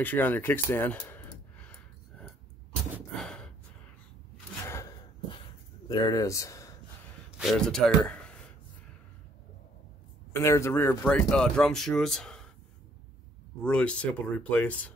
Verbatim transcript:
Make sure you're on your kickstand. There it is. There's the tire. And there's the rear brake uh, drum shoes. Really simple to replace.